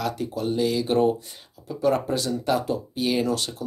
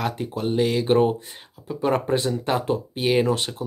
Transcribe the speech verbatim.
allegro, ha proprio rappresentato appieno, secondo